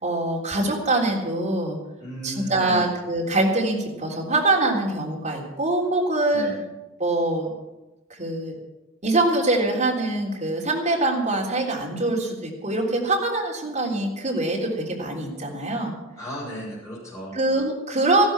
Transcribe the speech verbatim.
어 가족 간에도 진짜 음. 그 갈등이 깊어서 화가 나는 경우가 있고 혹은 네. 뭐 그 이성 교제를 하는 그 상대방과 사이가 안 좋을 수도 있고 이렇게 화가 나는 순간이 그 외에도 되게 많이 있잖아요. 아 네네. 그렇죠. 그 그런